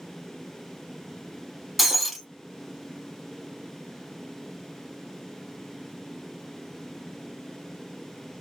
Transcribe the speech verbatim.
(no speech)